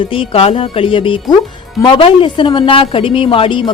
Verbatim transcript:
ಜೊತೆ ಕಾಲ ಕಳೆಯಬೇಕು. ಮೊಬೈಲ್ ವ್ಯಸನವನ್ನ ಕಡಿಮೆ ಮಾಡಿ